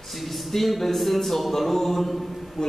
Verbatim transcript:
sixteen percent of the loan